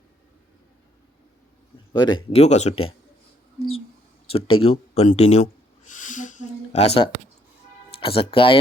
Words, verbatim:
बरे घेऊ का सुट्ट्या? सुट्ट्या घेऊ कंटिन्यू. असा असं काय